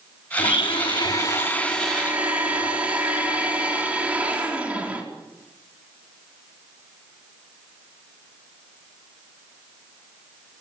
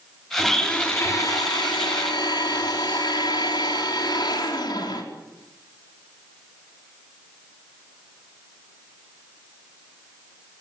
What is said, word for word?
(no speech)